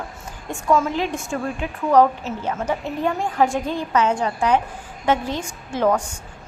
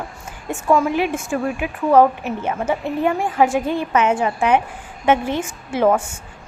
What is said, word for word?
Is commonly distributed through out India, मतलब India में हर जगह ये पाया जाता है। The great loss